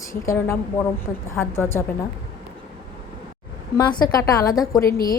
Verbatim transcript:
কেননা গরম হাত দেওয়া যাবে না। মাছের কাটা আলাদা করে নিয়ে